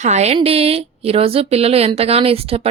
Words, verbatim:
Hi అండి. ఈరోజు పిల్లలు ఎంతగానో ఇష్టపడే